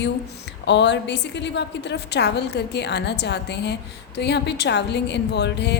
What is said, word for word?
You और basically वो आपकी तरफ ट्रैवल करके आना चाहते हैं। तो यहाँ पे ट्रैवलिंग इन्वॉल्व है